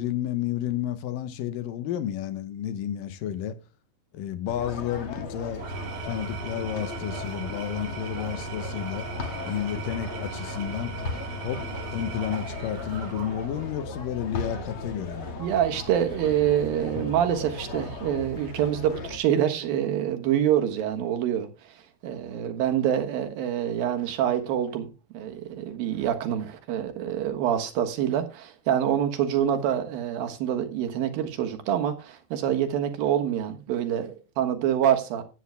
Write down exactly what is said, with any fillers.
Evrilme mivrilme falan şeyleri oluyor mu yani, ne diyeyim ya, şöyle e, bazıları mesela tanıdıklar vasıtasıyla, bağlantıları vasıtasıyla hani yetenek açısından hop ön plana çıkartılma durumu oluyor mu, yoksa böyle liyakate göre mi? Ya işte e, maalesef işte e, ülkemizde bu tür şeyler e, duyuyoruz yani oluyor. E, ben de e, e, yani şahit oldum e, bir yakınım e, e, vasıtasıyla. Yani onun çocuğuna da e, aslında da yetenekli bir çocuktu ama mesela yetenekli olmayan böyle tanıdığı varsa